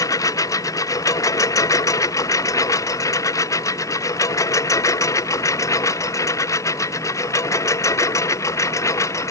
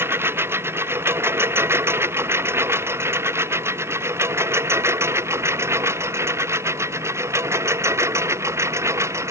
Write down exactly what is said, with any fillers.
(no speech)